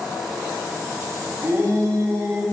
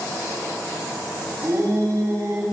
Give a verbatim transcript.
Ooh.